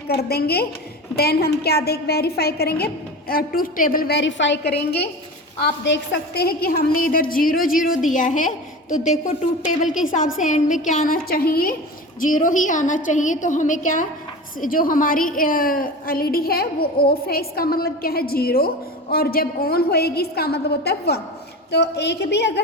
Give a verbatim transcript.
कर देंगे। देन हम क्या देख वेरीफाई करेंगे, ट्रूथ टेबल वेरीफाई करेंगे। आप देख सकते हैं कि हमने इधर जीरो जीरो दिया है, तो देखो ट्रूथ टेबल के हिसाब से एंड में क्या आना चाहिए, जीरो ही आना चाहिए। तो हमें क्या, जो हमारी एलईडी है वो ऑफ है, इसका मतलब क्या है जीरो, और जब ऑन होएगी इसका मतलब होता है वन। तो एक भी अगर